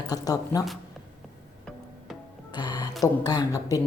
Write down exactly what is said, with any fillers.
กระตอบเนาะกะตรงกลางก็เป็น